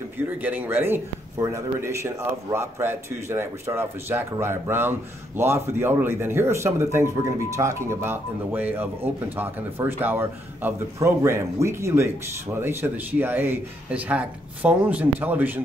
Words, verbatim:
Computer getting ready for another edition of Rob Pratt Tuesday Night. We start off with Zachariah Brown, Law for the Elderly. Then here are some of the things we're going to be talking about in the way of open talk in the first hour of the program. WikiLeaks. Well, they said the C I A has hacked phones and television